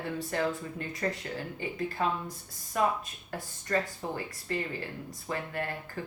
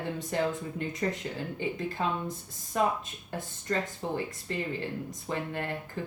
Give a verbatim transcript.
themselves with nutrition, it becomes such a stressful experience when they're cooking